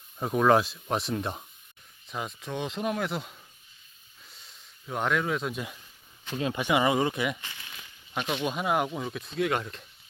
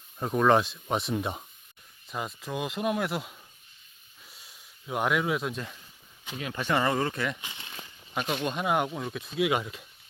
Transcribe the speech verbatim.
이렇게 올라왔습니다. 자, 저 소나무에서 이 아래로 해서 이제 여기는 발생 안 하고 이렇게 아까고 하나하고 이렇게 두 개가 이렇게